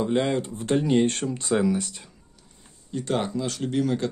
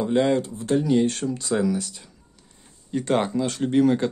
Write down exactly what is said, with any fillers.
добавляют в дальнейшем ценность. Итак, наш любимый